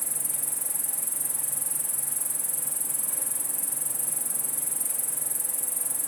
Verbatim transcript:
(no speech)